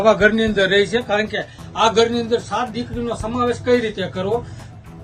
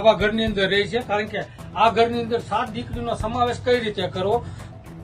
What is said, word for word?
આવા ઘરની અંદર રહે છે, કારણ કે આ ઘરની અંદર સાત દીકરીનો સમાવેશ કઈ રીતે કરવો